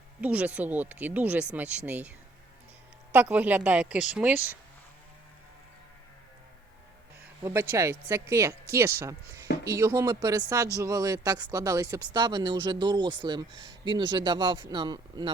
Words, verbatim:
Дуже солодкий, дуже смачний. Так виглядає киш-миш. Вибачаю, це кеша. І його ми пересаджували, так складались обставини, уже дорослим. Він уже давав нам на